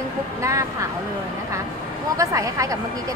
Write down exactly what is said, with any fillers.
ปุ๊บหน้าขาวเลยนะคะโม่ก็ใส่คล้ายๆกับเมื่อกี้